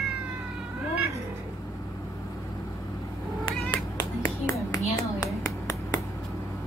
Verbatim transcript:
I hear a meow here.